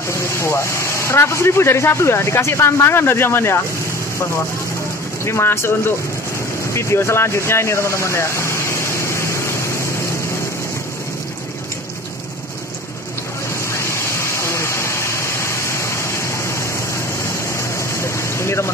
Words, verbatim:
seratus ribu dari satu ya, dikasih tantangan dari zaman ya. Wah, ini masuk untuk video selanjutnya ini teman-teman ya. Ini teman